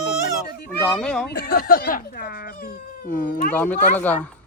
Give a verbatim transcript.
Ang dami oh. Mm, ang dami talaga.